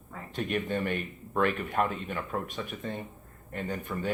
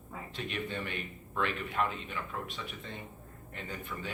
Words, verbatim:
right. to give them a break of how to even approach such a thing. And then from there,